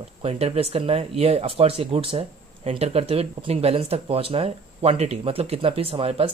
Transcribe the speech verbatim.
को enter press करना है। ये ऑफकोर्स ये गुड्स है, एंटर करते हुए ओपनिंग बैलेंस तक पहुंचना है। क्वांटिटी मतलब कितना पीस हमारे पास